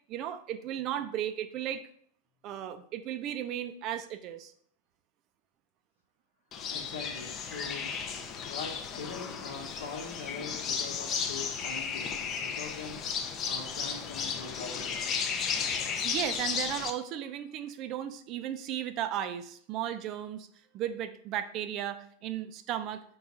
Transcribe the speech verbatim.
you know it will not break. It will like uh, it will be remain as it is. Exactly. So, like even uh, falling away because of those conflicts doesn't uh, transform the world. Yes, and there are also living things we don't s- even see with our eyes. Small germs, good bat- bacteria in stomach.